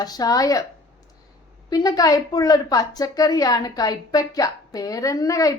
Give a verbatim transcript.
കഷായം. പിന്നെ കയ്പുള്ള ഒരു പച്ചക്കറിയാണ് കയ്പയ്ക്ക. പേരെന്നെ കയ്പ